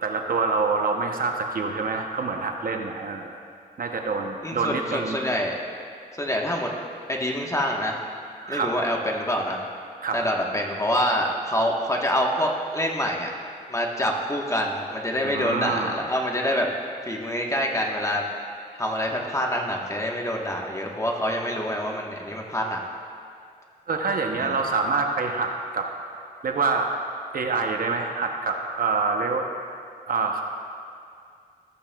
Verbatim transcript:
แต่ละตัวเราเราไม่ทราบสกิลใช่ไหมก็เหมือนหัดเล่นน่าจะโดนโดนนิดนึงส่วนใหญ่ส่วนใหญ่ถ้าหมดไอดีเพิ่งสร้างนะไม่รู้ว่าแอลเป็นหรือเปล่านะแต่เราเป็นเพราะว่าเขาเขาจะเอาพวกเล่นใหม่อ่ะมาจับคู่กันมันจะได้ไม่โดนด่าแล้วก็มันจะได้แบบฝีมือใกล้กันเวลาทำอะไรพลาดหนักๆจะได้ไม่โดนด่าเยอะเพราะว่าเขายังไม่รู้ไงว่ามันอันนี้มันพลาดหนักเออถ้าอย่างเงี้ยเราสามารถไปหัดกับเรียกว่า เอ ไอ ได้ไหมหัดกับเอ่อเรียกว่า